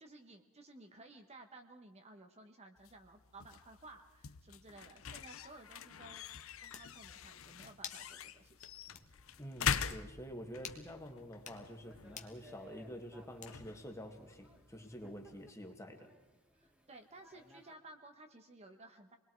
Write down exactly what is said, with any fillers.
就是引就是你可以在办公里面啊，有时候你想讲讲老老板坏话什么之类的，现在所有的东西都公开透明化，你就没有办法做这个事情。嗯，对，所以我觉得居家办公的话，就是可能还会少了一个就是办公室的社交属性，就是这个问题也是有在的。对，但是居家办公它其实有一个很大